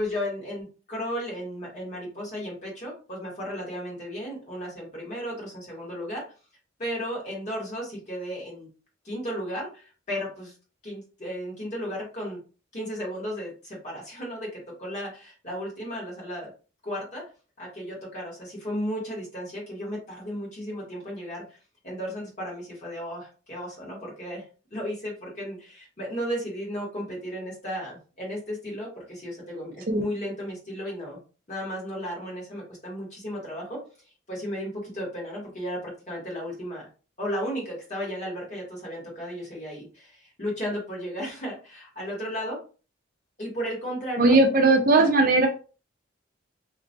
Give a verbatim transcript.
Pues yo en en crawl, en ma en mariposa y en pecho, pues me fue relativamente bien, unas en primero, otros en segundo lugar, pero en dorso sí quedé en quinto lugar, pero, pues, quin en quinto lugar con quince segundos de separación, ¿no? De que tocó la la última, o sea, la cuarta, a que yo tocara. O sea, sí fue mucha distancia, que yo me tardé muchísimo tiempo en llegar en dorso, entonces para mí sí fue de: "Oh, qué oso", ¿no? ¿Por qué lo hice? ¿Por qué me no decidí no competir en esta en este estilo? Porque sí, o sea, te digo, es Sí. muy lento mi estilo y no, nada más no la armo en eso, me cuesta muchísimo trabajo. Pues sí me dio un poquito de pena, ¿no? Porque ya era prácticamente la última, o la única que estaba ya en la alberca, ya todos habían tocado y yo seguía ahí luchando por llegar al otro lado. Y por el contrario Oye, pero de todas maneras